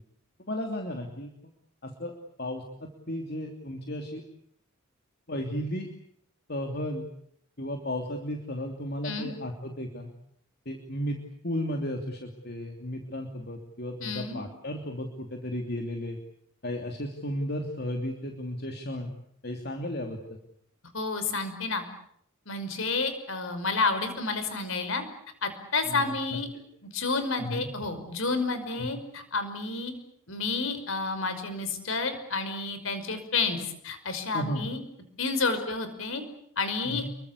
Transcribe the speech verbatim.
तर मला सांगा ना, की असं पावसातली जे तुमची अशी पहिली सहल किंवा पावसातली सहल तुम्हाला काही हं. आठवते का? ते मित पूलमध्ये असू शकते, मित्रांसोबत किंवा तुमच्या हं. पार्टनरसोबत कुठेतरी गेलेले काही असे सुंदर सहलीचे तुमचे क्षण काही सांगाल याबद्दल? हो, सांगते ना. म्हणजे अ, मला आवडेल तुम्हाला सांगायला. आत्ताच आम्ही नक्की. हं, जूनमध्ये हं. हो, जूनमध्ये आम्ही मी, अ, माझे मिस्टर आणि त्यांचे फ्रेंड्स असे हं, हं. आम्ही तीन जोडपे होते आणि हं, हं.